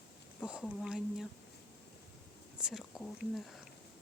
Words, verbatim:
поховання церковних